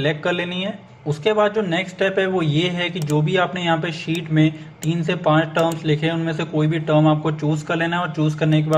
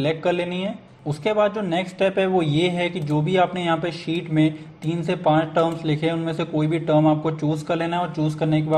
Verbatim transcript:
Select कर लेनी है। उसके बाद जो नेक्स्ट स्टेप है वो ये है कि जो भी आपने यहाँ पे शीट में तीन से पांच टर्म्स लिखे हैं उनमें से कोई भी टर्म आपको चूज कर लेना है और चूज करने के बाद